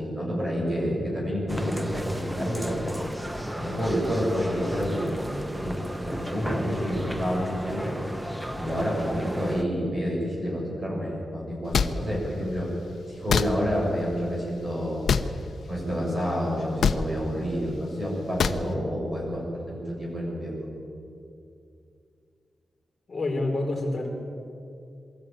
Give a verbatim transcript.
no dovrei che, che da me y ahora como que estoy medio difícil de concentrarme cuando igual, no sé, por ejemplo, si juego una hora me, me siento, me siento cansado, yo me siento medio aburrido, no sé, ¿qué pasa? O puedes perder mucho tiempo en un videojuego. Uy, yo me puedo concentrar.